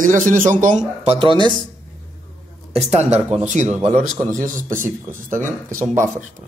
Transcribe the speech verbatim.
Migraciones son con patrones estándar conocidos, valores conocidos específicos, ¿está bien? Que son buffers. Pues.